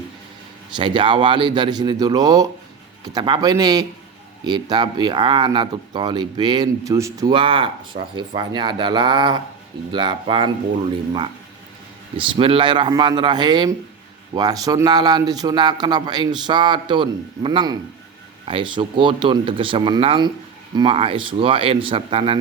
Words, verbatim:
Saya diawali dari sini dulu. Kitab apa ini? Kitab I'anatul Talibin juz dua. Sahifahnya adalah delapan puluh lima. Bismillahirrahmanirrahim. Wa sunnalan disunahkan apa ing satun meneng ai sukutun tegese meneng ma'a isghain serta